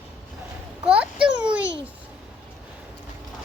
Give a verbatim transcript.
কত মুইস